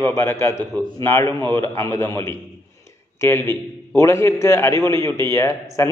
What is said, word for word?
வபரகாத்துஹு. நாளும் ஓர் அமுதமொழி. கேள்வி: உலகிற்கு அறிவொளியூட்டிய